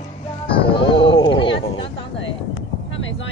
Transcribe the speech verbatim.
哦，牙齿脏脏的哎，他没刷。